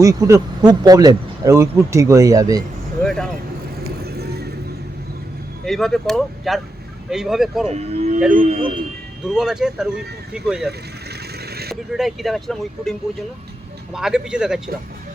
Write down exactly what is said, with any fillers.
উইকফুটের খুব প্রবলেম, আর উইকফুট ঠিক হয়ে যাবে। এইভাবে করো, যার এইভাবে করো যার উইকফুট দুর্বল আছে তার উইকফুট ঠিক হয়ে যাবে। ভিডিওটায় কী দেখাচ্ছিলাম উইকফুট ইম্প্রুভের জন্য, আগে পিছিয়ে দেখাচ্ছিলাম।